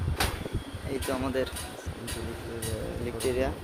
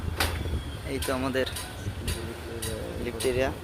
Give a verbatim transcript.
এই তো আমাদের লিফট এরিয়া।